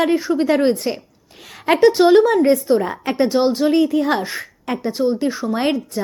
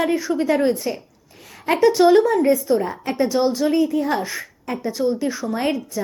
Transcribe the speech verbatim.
খাবারের সুবিধা রয়েছে, একটা চলমান রেস্তোরাঁ, একটা জলজলে ইতিহাস, একটা চলতি সময়ের